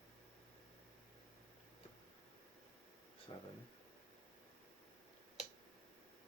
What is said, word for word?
seven,